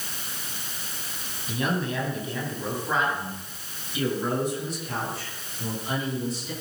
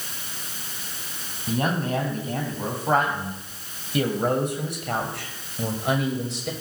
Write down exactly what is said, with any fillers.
The young man began to grow frightened. He arose from his couch, and with uneven steps